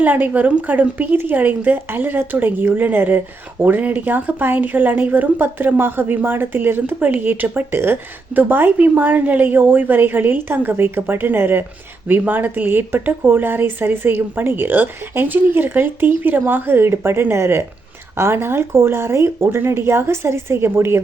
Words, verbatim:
அனைவரும் கடும் பீதி அடைந்து அலறத் தொடங்கியுள்ளனர். உடனடியாக பயணிகள் அனைவரும் பத்திரமாக விமானத்திலிருந்து வெளியேற்றப்பட்டு துபாய் விமான நிலைய ஓய்வறைகளில் தங்க வைக்கப்பட்டனர். விமானத்தில் ஏற்பட்ட கோளாறை சரி செய்யும் பணியில் என்ஜினியர்கள் தீவிரமாக ஈடுபட்டனர். ஆனால் கோளாறை உடனடியாக சரி செய்ய முடியவில்லை.